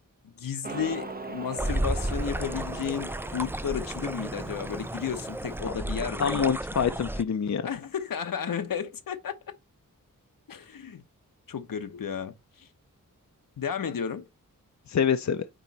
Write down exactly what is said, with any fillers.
gizli mastürbasyon yapabileceğin bootlar açılır mıydı acaba? Böyle gidiyorsun, tek oda bir yer Tam var. Monty Python filmi ya. Evet. Çok garip ya. Devam ediyorum. Seve seve.